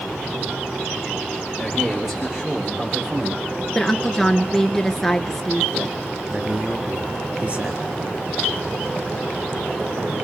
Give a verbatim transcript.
They're here, it's not sure, we can't put from them. But Uncle John waved it aside to Steve. Let me help you, he said.